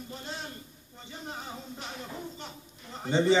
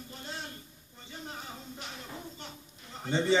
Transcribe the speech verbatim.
النبي